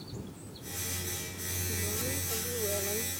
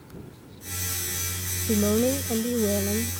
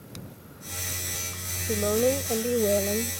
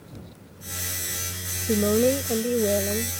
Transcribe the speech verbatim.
bemoaning and bewailing